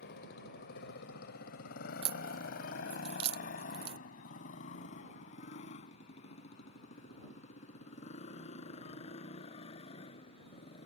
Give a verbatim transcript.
(no speech)